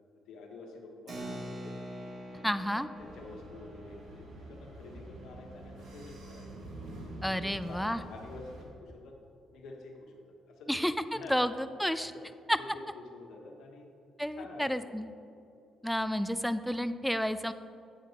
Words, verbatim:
ते आदिवासी लोकं बांधून हां, हां. आणि त्यांच्या वस्तू वगैरे म्हणजे तिथनं पण खरेदी करून आणायचं आणि मग तेवढंच करायचं. अरे जेणेकरून आ वाह! आदिवासी पण खुश होतात आणि घरचेही खुश होतात. असं दोघं खुश. असं दोघं खुश होऊन जातात आणि छान खरंच वाटतं. ना. हां, म्हणजे संतुलन ठेवायचं